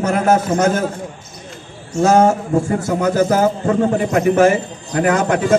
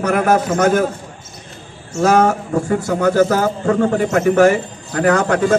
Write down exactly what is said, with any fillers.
मराठा समाजाला मुस्लिम समाजाचा पूर्णपणे पाठिंबा आहे आणि हा पाठिंबा